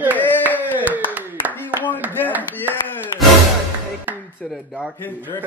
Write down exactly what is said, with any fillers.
Yeah. He won that. Yeah. Take you to the doctor.